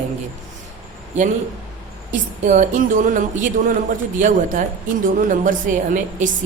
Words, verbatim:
जाएंगे। यानी इस इन दोनों नंबर ये दोनों नंबर जो दिया हुआ था, इन दोनों नंबर से हमें एच